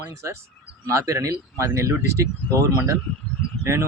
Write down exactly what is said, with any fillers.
Morning sir, నా పేరు అనిల్, మాది నెల్లూరు డిస్టిక్ కోవూరు మండల్. నేను